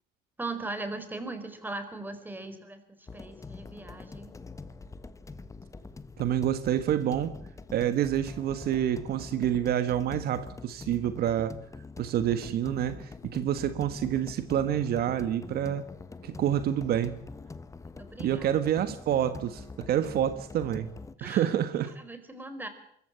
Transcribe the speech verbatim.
Pronto, olha, gostei muito de falar com você aí sobre essas experiências de viagem. Também gostei, foi bom. É, desejo que você consiga ele viajar o mais rápido possível para o seu destino, né? E que você consiga ele se planejar ali para que corra tudo bem. Muito E eu quero obrigada. ver as fotos. Eu quero fotos também. Eu vou te mandar.